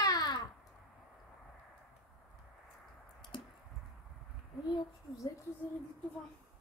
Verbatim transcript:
I jak już zejdę, zaredytowa.